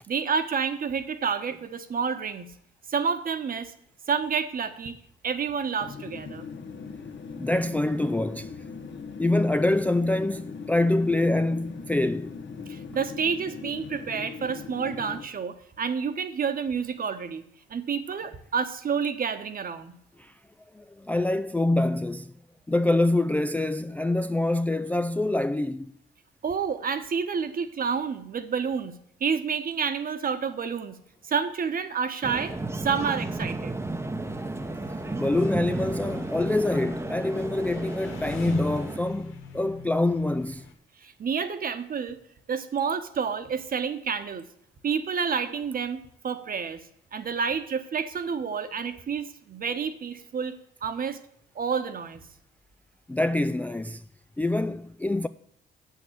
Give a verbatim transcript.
They are trying to hit a target with the small rings. Some of them miss, some get lucky, everyone laughs together. That's fun to watch. Even adults sometimes try to play and fail. The stage is being prepared for a small dance show, and you can hear the music already, and people are slowly gathering around. I like folk dances. The colorful dresses and the small steps are so lively. Oh, and see the little clown with balloons. He is making animals out of balloons. Some children are shy, some are excited. Balloon animals are always a hit. I remember getting a tiny dog from a clown once. Near the temple, the small stall is selling candles. People are lighting them for prayers, and the light reflects on the wall and it feels very peaceful amidst all the noise. That is nice. Even in